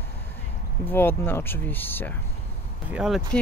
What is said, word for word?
Wodne oczywiście. Ale pięknie.